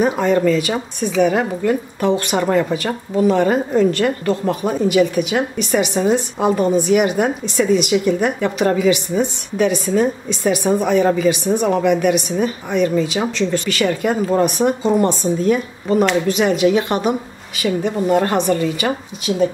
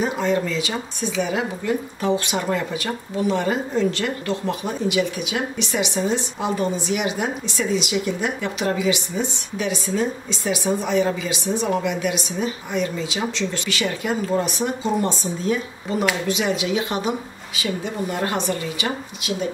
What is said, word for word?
ayırmayacağım. Sizlere bugün tavuk sarma yapacağım. Bunları önce dokmakla incelteceğim. İsterseniz aldığınız yerden istediğiniz şekilde yaptırabilirsiniz. Derisini isterseniz ayırabilirsiniz ama ben derisini ayırmayacağım. Çünkü pişerken burası kurumasın diye bunları güzelce yıkadım. Şimdi bunları hazırlayacağım. İçindeki